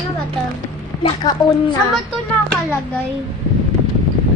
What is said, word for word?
Ano ba ito? Naka-on na. Saan ba ito nakalagay?